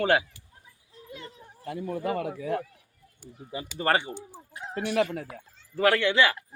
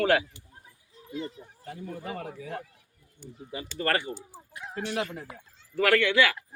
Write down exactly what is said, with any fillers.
தனி மூளை தான் வடக்கு இது வடக்கு பின்ன என்ன பண்ணது இது வடக்கு இது